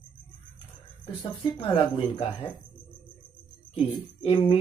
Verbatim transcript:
तो सबसे पहला गुण इनका है कि ये